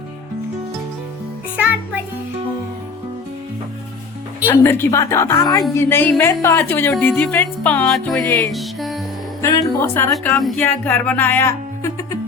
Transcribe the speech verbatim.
सात बजे अंदर की बातें बता रहा ये नहीं, मैं पाँच बजे उठी थी फ्रेंड्स, पाँच बजे। फिर मैंने बहुत सारा काम किया, घर बनाया।